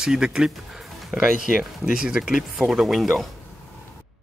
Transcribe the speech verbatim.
See the clip right here. This is the clip for the window.